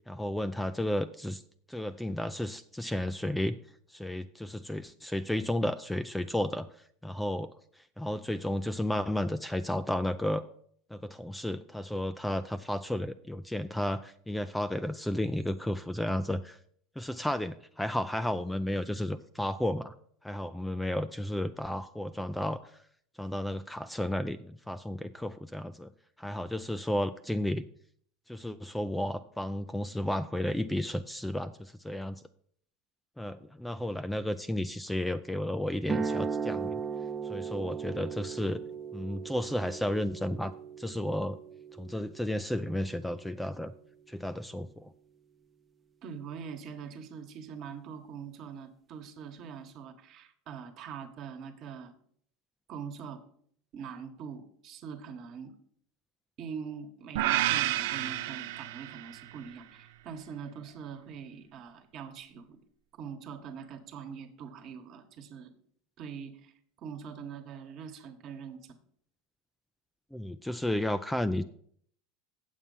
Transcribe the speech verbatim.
然后问他这个只这个订单是之前谁谁就是追谁追踪的，谁谁做的，然后然后最终就是慢慢的才找到那个那个同事，他说他他发错了邮件，他应该发给的是另一个客服这样子，就是差点还好还好我们没有就是发货嘛，还好我们没有就是把货装到装到那个卡车那里发送给客服这样子，还好就是说经理就是说我帮公司挽回了一笔损失吧，就是这样子。呃，那后来那个经理其实也有给了我一点小奖励，所以说我觉得这是，嗯，做事还是要认真吧，这是我从这这件事里面学到最大的最大的收获。对，我也觉得就是其实蛮多工作呢，都是虽然说，呃，他的那个工作难度是可能因每个个人的那个岗位可能是不一样，但是呢，都是会呃要求工作的那个专业度，还有呃就是对工作的那个热忱跟认真。嗯，就是要看你